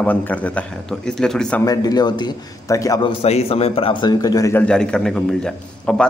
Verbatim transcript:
बंद कर देता है, तो इसलिए थोड़ी समय डिले होती है ताकि आप लोग सही समय पर आप सभी का जो रिजल्ट जारी करने को मिल जाए। और बात